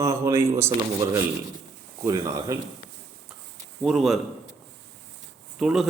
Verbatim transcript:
ஸல்லல்லாஹு அலைஹி வஸல்லம் அவர்கள் கூறினார்கள், ஒருவர் தொழுக